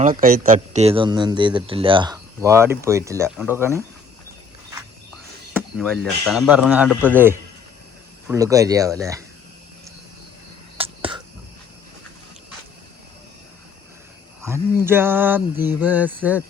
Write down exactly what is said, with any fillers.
നമ്മളെ കൈ തട്ടിയതൊന്നും എന്ത് ചെയ്തിട്ടില്ല, വാടിപ്പോയിട്ടില്ല. കണ്ടോക്കാണ് ഇനി വലിയർത്തനം പറഞ്ഞാണ്ടിപ്പോൾ ഇതേ ഫുള്ള് കരിയാവല്ലേ. അഞ്ചാം ദിവസത്തിൽ